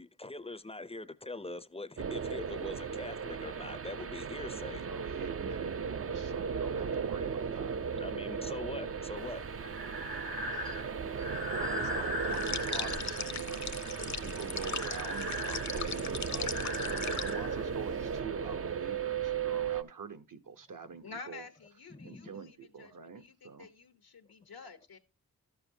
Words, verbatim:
Hitler's not here to tell us what if Hitler was a Catholic or not. That would be hearsay. So we don't have to worry about that. I mean, so what? So what? Hurting people, stabbing people. No, I'm asking you, do you believe in judgment? Right? Do you think so. that you should be judged? If